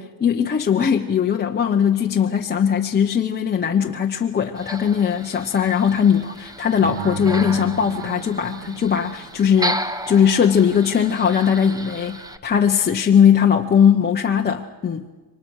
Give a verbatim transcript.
因为一开始我也有有点忘了那个剧情，我才想起来，其实是因为那个男主他出轨了，他跟那个小三儿，然后他女他的老婆就有点想报复他，就把就把就是就是设计了一个圈套，让大家以为他的死是因为她老公谋杀的，嗯。